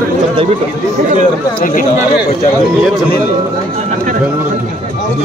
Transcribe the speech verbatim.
ದಯವಿಟ್ಟು